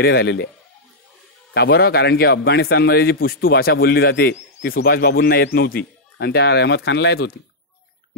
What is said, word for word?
झालेली आहे. का बरं? कारण की अफगाणिस्तानमध्ये जी पुश्तू भाषा बोलली जाते ती सुभाष बाबूंना येत नव्हती आणि त्या अहमद खानला येत होती.